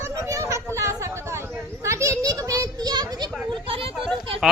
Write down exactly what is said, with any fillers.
ਸਾਡੀ ਇੰਨੀ ਕੁ ਬੇਨਤੀ ਆ ਕਿ ਜੀ ਫੋਨ ਕਰੇ ਤੁਹਾਨੂੰ